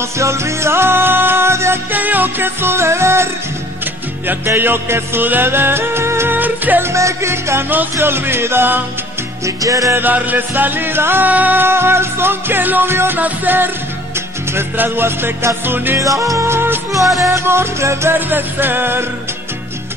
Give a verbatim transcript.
No se olvida de aquello que es su deber, de aquello que es su deber, que el mexicano se olvida y quiere darle salida al son que lo vio nacer. Nuestras huastecas unidas lo haremos reverdecer.